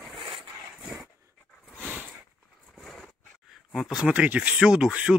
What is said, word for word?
Вот посмотрите, всюду, всюду.